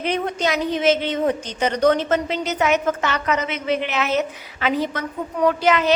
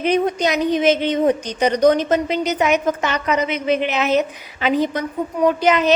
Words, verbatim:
वेगळी होती आणि ही वेगळी होती, तर दोन्ही पण पिंडीच आहेत, फक्त आकार वेगवेगळे आहेत आणि ही पण खूप मोठी आहे.